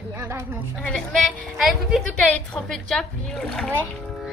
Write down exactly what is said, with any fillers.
Viens là, mon chat. Elle, mais elle est petite ou qu'elle est trempée déjà plus. Ouais.